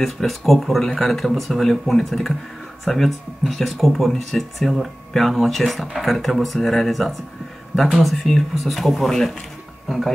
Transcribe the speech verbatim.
despre scopurile care trebuie să vă le puneți, adică să aveți niște scopuri, niște țeluri pe anul acesta care trebuie să le realizați. Dacă nu o să fie puse scopurile în